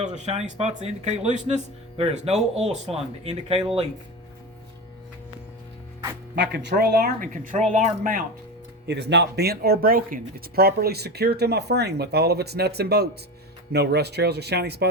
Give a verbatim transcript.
Are shining spots that indicate looseness. There is no oil slung to indicate a leak. My control arm and control arm mount. It is not bent or broken. It's properly secured to my frame with all of its nuts and bolts. No rust trails or shiny spots.